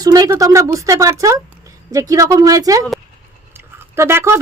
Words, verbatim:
শুনেই তো তোমরা বুঝতে পারছো যে কিরকম হয়েছে। তো দেখো